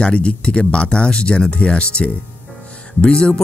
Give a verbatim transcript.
চারিদিক থেকে বাতাস যেন ধেয়ে আসছে। ব্রিজের উপর